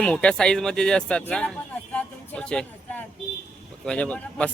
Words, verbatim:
मोठ्या साईज मध्ये जे असतात ना म्हणजे बस